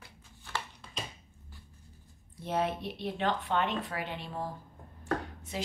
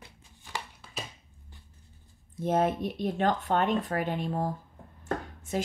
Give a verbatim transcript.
Yeah, you're not fighting for it anymore.